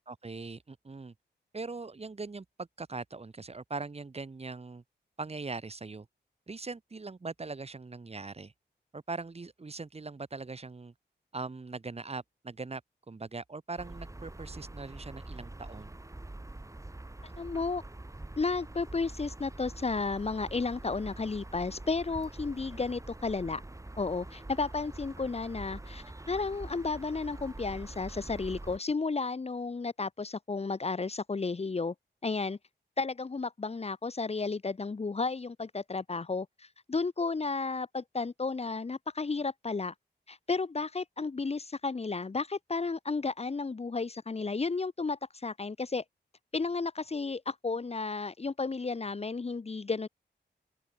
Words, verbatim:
Okey, mm. Pero yang ganyang pagkakataon kasi or parang yang ganyang pangyayari sa'yo, recently lang ba talaga siyang nangyari? Or parang li recently lang ba talaga siyang, um, naganaap naganap kumbaga or parang nagpe-persist na rin siya ng ilang taon? Alam mo, nagpe-persist na 'to sa mga ilang taon na kalipas pero hindi ganito kalala, oo. Napapansin ko na na parang ang baba na ng kumpiyansa sa sarili ko simula nung natapos akong mag-aral sa kolehiyo, ayan. Talagang humakbang na ako sa realidad ng buhay, yung pagtatrabaho. Dun ko napagtanto na napakahirap pala. Pero bakit ang bilis sa kanila? Bakit parang ang gaan ng buhay sa kanila? Yun yung tumatak sa'kin kasi pinanganak kasi ako na yung pamilya namin hindi gano'n